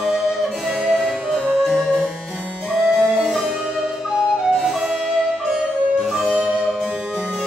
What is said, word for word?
(no speech)